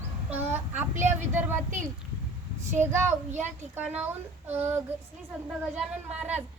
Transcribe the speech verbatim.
आपल्या विदर्भातील शेगाव या ठिकाणाहून श्री संत गजानन महाराज